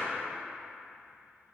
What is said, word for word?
(no speech)